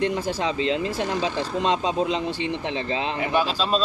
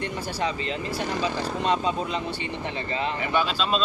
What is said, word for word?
Din masasabi yan. Minsan ang batas, pumapabor lang kung sino talaga. Eh bakit ang mga